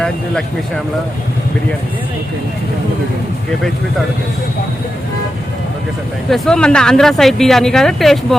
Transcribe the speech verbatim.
and Lakshmi Shamla biryani. Okay. K P H P third place. Okay sir, thank you. So మన Andhra side biryani కదా taste